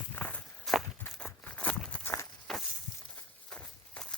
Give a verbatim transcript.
(no speech)